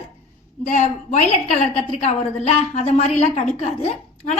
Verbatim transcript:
இந்த violet colour கத்திரிக்காய் வருதுல்ல, அதை மாதிரிலாம் கடுக்காது. ஆனால்